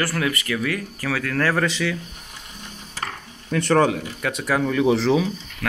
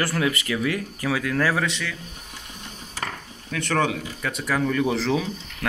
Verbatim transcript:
Τελειώσουμε την επισκευή και με την έβρεση pinch roller. Κάτσε κάνουμε λίγο zoom.